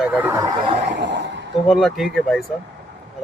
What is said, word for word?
गाड़ी तो बोला ठीक है भाई साहब।